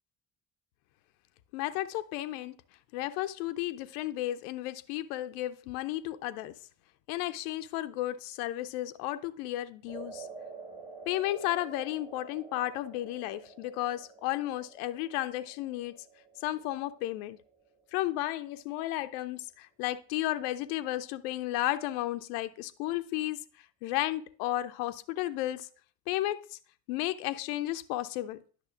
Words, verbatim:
Methods of payment refers to the different ways in which people give money to others in exchange for goods, services, or to clear dues. Payments are a very important part of daily life because almost every transaction needs some form of payment. From buying small items like tea or vegetables to paying large amounts like school fees, rent, or hospital bills, payments make exchanges possible.